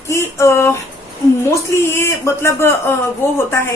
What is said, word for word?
कि मोस्टली ये मतलब आ, वो होता है